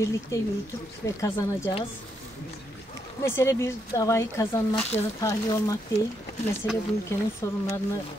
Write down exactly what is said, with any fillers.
Birlikte yürütüp ve kazanacağız. Mesele bir davayı kazanmak ya da tahliye olmak değil. Mesele bu ülkenin sorunlarını